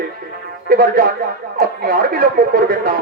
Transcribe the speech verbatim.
এবার যান, আপনি আর বিলম্ব করবেন না।